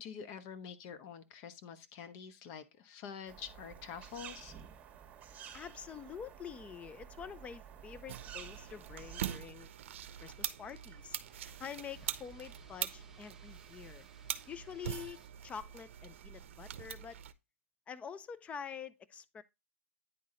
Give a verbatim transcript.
Do you ever make your own Christmas candies like fudge or truffles? Absolutely. It's one of my favorite things to bring during Christmas parties. I make homemade fudge every year. Usually chocolate and peanut butter, but I've also tried exper-